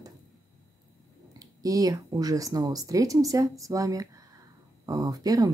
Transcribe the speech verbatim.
И уже снова встретимся с вами в первом